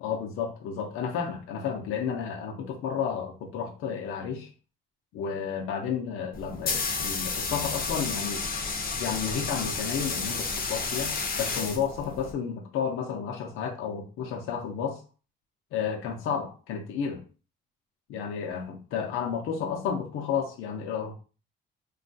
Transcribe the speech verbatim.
اه بالظبط بالظبط، انا فاهمك انا فاهمك لان انا انا كنت في مره كنت رحت العريش، وبعدين آه، لما ال- السفر اصلا يعني يعني ناهيك عن الكمائن اللي انت بتروح فيها، بس موضوع السفر بس انك تقعد مثلا عشر ساعات او اتناشر ساعه في الباص، آه، كانت صعبه كانت تقيله. يعني آه، انت على ما توصل اصلا بتكون خلاص يعني اه